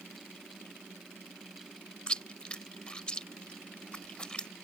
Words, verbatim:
(no speech)